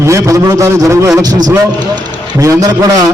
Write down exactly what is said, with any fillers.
మే పదమూడో తారీఖు జరగబోయే ఎలక్షన్స్ లో మీ అందరూ కూడా